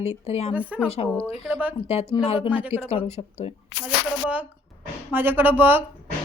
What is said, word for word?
तरी आम्ही खुश आहोत. त्यात मार्ग नक्कीच काढू शकतोय. माझ्याकडे बघ, माझ्याकडे बघ.